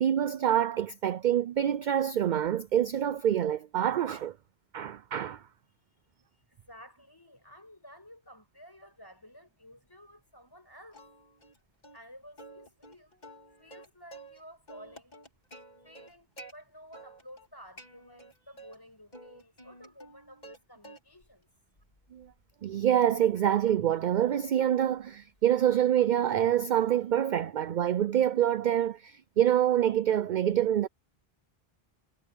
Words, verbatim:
People start expecting Pinterest romance instead of real life partnership. Exactly, and then you compare your regular Tuesday with someone else. Anniversaries feel feels like you are falling, failing, but no one uploads the arguments, the boring routines, or the moment of miscommunications. Yes, exactly. Whatever we see on the, you know, social media is something perfect, but why would they upload their, you know, negative, negative in